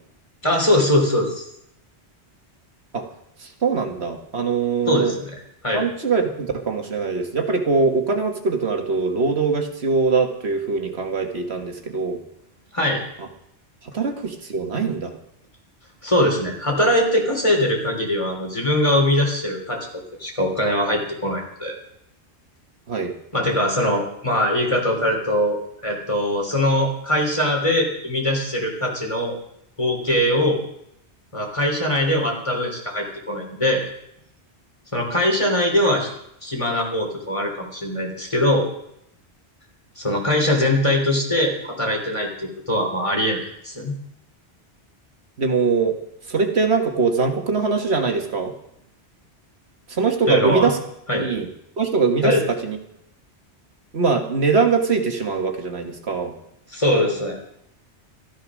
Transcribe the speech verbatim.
あ、そうです、そうです、そうです。あ、そうなんだ。あのーそうですね。は勘違いい。してたかもしれないです。やっぱりこう、お金を作るとなると、労働が必要だというふうに考えていたんですけど、はい。あ、働く必要ないんだ。そうですね。働いて稼いでる限りは、あの自分が生み出してる価値としかお金は入ってこないので。はい。まあ、てか、その、まあ、言い方を変えると、えっと、その会社で生み出してる価値の合計を、まあ、会社内で割った分しか入ってこないんで、その会社内ではひ暇な方とかはあるかもしれないですけど、その会社全体として働いてないっていうことは、まあ、ありえないですよね。でも、それってなんかこう、残酷な話じゃないですか。その人がというのは、生み出すはい。に、その人が生み出はい。す価値に、まあ、値段がついてしまうわけじゃないですか。そうですね。